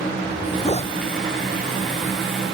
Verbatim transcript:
(no speech)